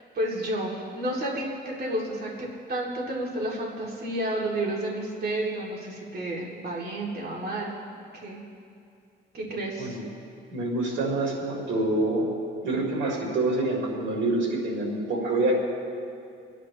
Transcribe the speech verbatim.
Pues yo, no sé a ti qué te gusta, o sea, qué tanto te gusta la fantasía o los libros de misterio, no sé si te va bien, te va mal, ¿qué, qué crees? Bueno, me gusta más cuando, yo creo que más que todo serían como unos libros que tengan un poco de acción,